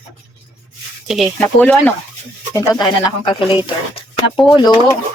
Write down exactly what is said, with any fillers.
Sige, napulo ano? ten thousand tayo na na akong calculator. Napulo